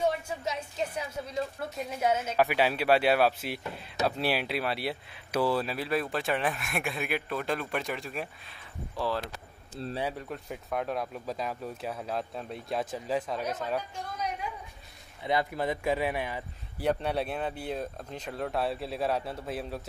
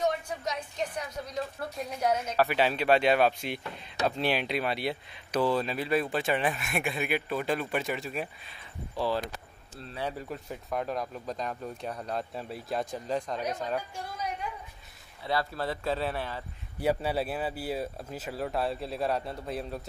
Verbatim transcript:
WhatsApp guys, कैसे आप सभी लोग लोग खेलने जा रहे हैं। काफ़ी टाइम के बाद यार वापसी अपनी एंट्री मारी है। तो नबील भाई ऊपर चढ़ना है, मैं घर के टोटल ऊपर चढ़ चुके हैं और मैं बिल्कुल फिट फाट। और आप लोग बताएं आप लोग क्या हालात हैं भाई, क्या चल रहा है सारा का सारा। अरे आपकी मदद कर रहे हैं ना यार, ये अपना लगे हैं। अभी अपनी शल्लो उठा के लेकर आते हैं तो भाई हम लोग